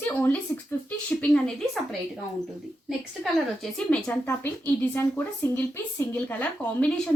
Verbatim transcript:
Only six fifty shipping అనేది సపరేట్గా ఉంటుంది. నెక్స్ట్ కలర్ వచ్చేసి మెజంతా పింక్. ఈ డిజైన్ కూడా single piece single colour combination